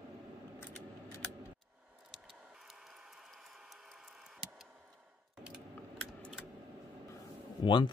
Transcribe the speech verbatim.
One